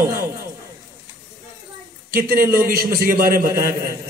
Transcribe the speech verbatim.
कितने लोग यीशु मसीह के बारे में बताया करें।